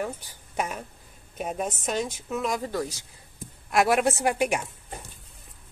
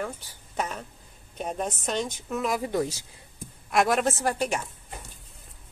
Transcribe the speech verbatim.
tá? Que é a da Sandy cento e noventa e dois. Agora, você vai pegar